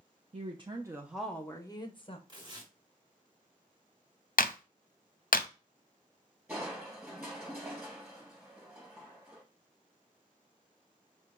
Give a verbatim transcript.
He returned to the hall where he had supped.